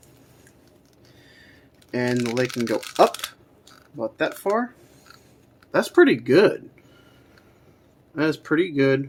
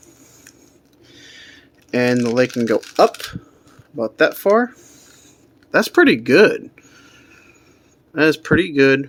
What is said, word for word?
And the lake can go up about that far. That's pretty good. That is pretty good